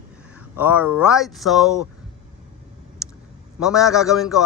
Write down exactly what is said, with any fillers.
Alright, so mamaya gagawin ko